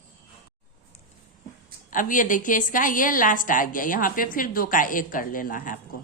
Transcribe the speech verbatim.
अब ये देखिए इसका ये लास्ट आ गया, यहाँ पे फिर दो का एक कर लेना है आपको।